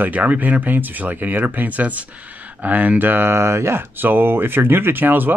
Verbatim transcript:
like the Army Painter paints, if you like any other paint sets. And uh, yeah, so if you're new to the channel as well,